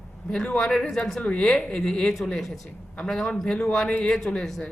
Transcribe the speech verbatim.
Value ওয়ানের result ছিল এ, এই যে এ চলে এসেছে। আমরা যখন ভ্যালু ওয়ানে এ চলে এসেছে